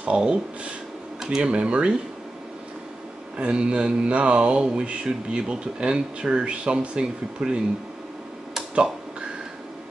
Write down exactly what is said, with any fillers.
Alt, clear memory, and then now we should be able to enter something if we put it in stock.